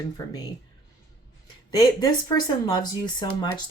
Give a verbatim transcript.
for me. They, this person loves you so much